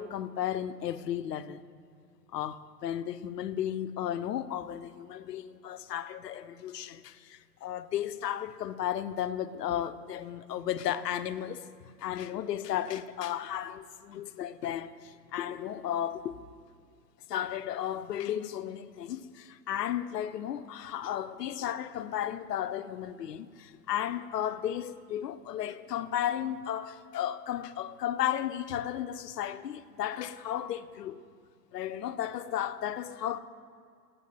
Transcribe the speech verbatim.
compare in every level. Uh, when the human being, uh, you know, or when the human being uh, started the evolution, uh, they started comparing them with uh, them uh, with the animals, and you know they started uh, having foods like them, and you know uh, started uh, building so many things, and like you know h- uh, they started comparing with the other human being, and uh, they you know like comparing uh, uh, com- uh, comparing each other in the society. That is how they grew, right? You know that is the that is how